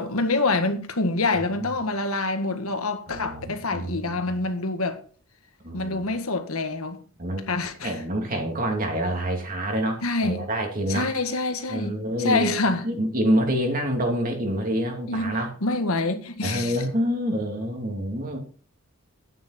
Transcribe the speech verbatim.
มันไม่ไหวมันถุงใหญ่แล้วมันต้องเอามาละลายหมดเราเอากลับไปใส่อีกอะมันมันดูแบบอ๋อมันดูไม่สดแล้วมันค่ะ แข็งน้ำแข็งก้อนใหญ่ละลายช้าด้วยเนาะใช่กว่าจะได้กินใช่เนาะใช่ใช่เออใช่ค่ะอิ่มอิ่มพอดีนั่งดมไปอิ่มพอดีนะคุณปาเนาะไม่ไหวเออเออ